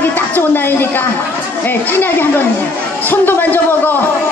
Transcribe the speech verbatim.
딱 좋은 날이니까 네, 진하게 한번 손도 만져보고